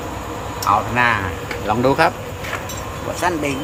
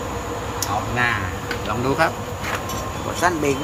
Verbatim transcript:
เอาหน้าลองดูครับหัวสั้นเบง